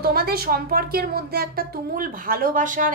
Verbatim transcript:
তোমাদের সম্পর্কের মধ্যে একটা তুমুল ভালোবাসার